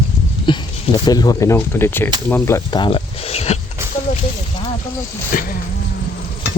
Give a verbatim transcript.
จะเป็นรวดไปน้องตัวเด็ดเฉยตัวมันเปลือกตาแหละก็รถได้เด็ดจ้าก็รถ